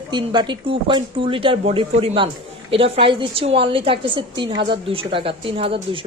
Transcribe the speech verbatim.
তিন বাটি two point two litre body পরিমাণ। এটা প্রাইস দিচ্ছি ওয়ানলি থাকতেছে তিন হাজার দুইশো টাকা, তিন হাজার দুইশো